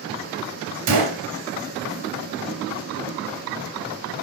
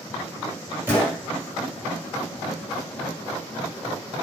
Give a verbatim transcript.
(no speech)